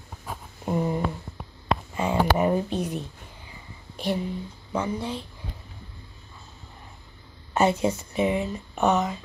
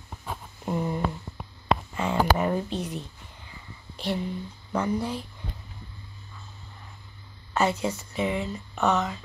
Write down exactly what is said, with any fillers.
Mm, I am very busy. In Monday, I just learned our